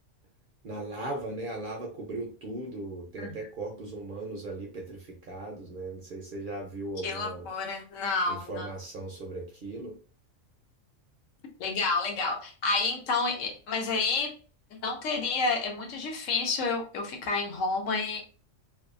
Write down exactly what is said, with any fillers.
na lava, né? A lava cobriu tudo, tem até corpos humanos ali petrificados, né? Não sei se você já viu Que alguma loucura. Não, não. informação sobre aquilo. Legal, legal. Aí então, e- mas aí não teria, é muito difícil eu, eu ficar em Roma